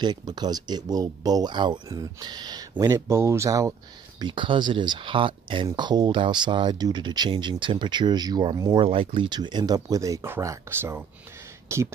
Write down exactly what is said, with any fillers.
thick because it will bow out. And when it bows out, because it is hot and cold outside due to the changing temperatures, you are more likely to end up with a crack. So keep